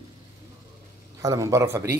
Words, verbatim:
حالة من بره فابريك.